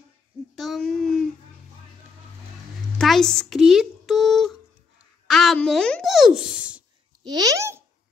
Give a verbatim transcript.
Então, tá escrito Among Us, hein?